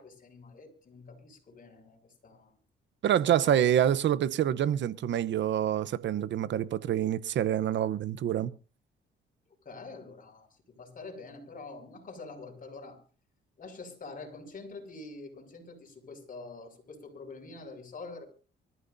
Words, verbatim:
questi animaletti, non capisco bene questa... Però già sai, al solo pensiero già mi sento meglio sapendo che magari potrei iniziare una nuova avventura. Ok, allora se ti fa stare bene, però una cosa alla volta, allora lascia stare, concentrati, concentrati su questo, su questo problemino da risolvere.